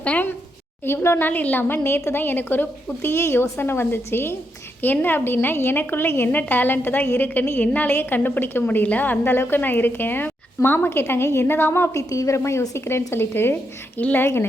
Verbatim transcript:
இவ்வளோ நாள் இல்லாமல் நேற்று தான் எனக்கு ஒரு புதிய யோசனை வந்துச்சு. என்ன அப்படின்னா, எனக்குள்ளே என்ன டேலண்ட்டு தான் இருக்குதுன்னு என்னாலேயே கண்டுபிடிக்க முடியல, அந்தளவுக்கு நான் இருக்கேன். மாமா கேட்டாங்க, என்னதாம்மா அப்படி தீவிரமாக யோசிக்கிறேன்னு சொல்லிட்டு. இல்லை, எனக்கு